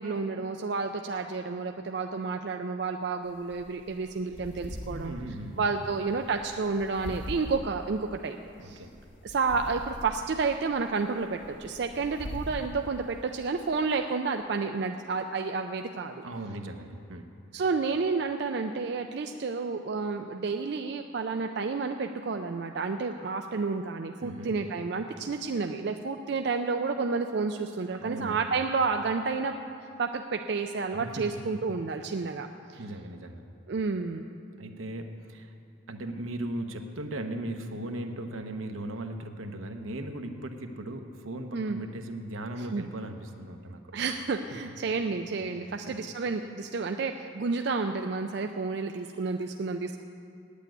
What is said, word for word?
లో ఉండడము. సో, వాళ్ళతో చాట్ చేయడము, లేకపోతే వాళ్ళతో మాట్లాడడము, వాళ్ళ బాగోగులు ఎవ్రీ ఎవ్రీ సింగిల్ టైమ్ తెలుసుకోవడం. హుహుహు. వాళ్ళతో యూ నో టచ్‌లో ఉండడం అనేది ఇంకొక ఇంకొక టైప్. ఓకే. సా ఇప్పుడు ఫస్ట్‌దయితే మన కంట్రోల్‌లో పెట్టొచ్చు. సెకండ్‌ది కూడా ఎంతో కొంత పెట్టొచ్చు గానీ, ఫోను లేకుండా అది పని నడిచి ఆహ్, అయి అవ్వేది కాదు. అవును. నిజంగా. హ్మ్. సో, నేనేంటంటానంటే అట్‌లీస్ట్ ఆహ్, డైలీ పలానా టైం అని పెట్టుకోవాలనమాట. అంటే ఆఫ్టర్‌నూన్ కానీ, ఫుడ్ హుహు. తినే టైంలో అంటే చిన్న చిన్నవి. లైక్ ఫుడ్ తినే టైంలో గూడా కొంతమంది ఫోన్స్ చూస్తుంటారు. కనీసం అవును. ఆ టైంలో ఆ గంటైనా పక్కకు పెట్టేసే అలవాటు చేసుకుంటూ ఉండాలి చిన్నగా. నిజంగా. నిజంగా. హ్మ్. అయితే అంటే మీరు చెప్తుంటే అండి మీ ఫోనేంటో కానీ, మీ లోనవాల ట్రిప్ ఏంటో గానీ, నేను గూడా ఇప్పటికిప్పుడు ఫోను పక్కన హ్మ్. పెట్టేసి ధ్యానంలోకి వెళ్ళిపోవాలనిపిస్తుందన్నమాట నాకు. చేయండి. చేయండి. ఫస్ట్ డిస్టర్బెన్ డిస్టర్బ్ అంటే గుంజుతా ఉంటది మనసు. అరే! ఫోన్ ఎళ్లి తీసుకుందాం, తీసుకుందాం, తీసుకుందాం